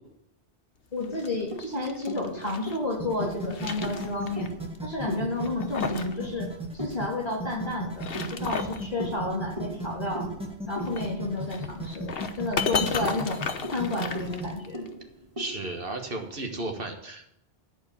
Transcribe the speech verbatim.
我自己之前其实有尝试过做这个双椒鸡捞面，但是感觉没有那么正宗，就是吃起来味道淡淡的，不知道是缺少了哪些调料，然后后面也就没有再尝试了，真的做不出来那种餐馆的那种感觉。是，而且我们自己做饭，